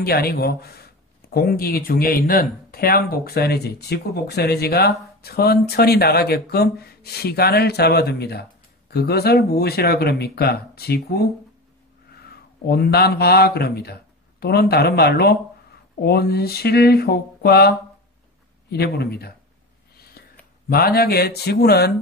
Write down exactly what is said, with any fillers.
게 아니고 공기 중에 있는 태양 복사 에너지, 지구 복사 에너지가 천천히 나가게끔 시간을 잡아둡니다. 그것을 무엇이라 그럽니까? 지구 온난화 그럽니다. 또는 다른 말로 온실효과 이래 부릅니다. 만약에 지구는